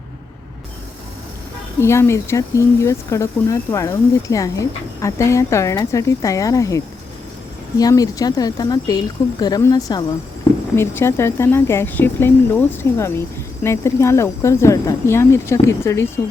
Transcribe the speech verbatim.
या मिरच्या तीन दिवस कडक उन्हात वाळवून घेतल्या आहेत. आता या तळण्यासाठी तयार आहेत. या मिरच्या तळताना तेल खूप गरम नसावं. मिरच्या तळताना गॅसची फ्लेम लोच ठेवावी, नाहीतर ह्या लवकर जळतात. या मिरच्या खिचडी सोबत